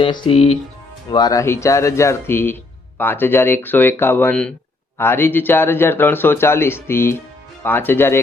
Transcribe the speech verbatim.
એસી, વારાહી ચાર હજાર થી પાંચ હજાર એકસો એકાવન, હારીજ ચાર હજાર ત્રણસો ચાલીસ થી પાંચ હજાર